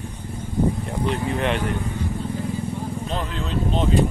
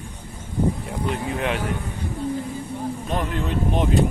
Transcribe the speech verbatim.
É dois mil reais aí. nove oito nove um.